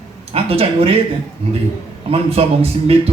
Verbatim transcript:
Ah, tu cakap murid eh? Murid. Aman suabong simbetu.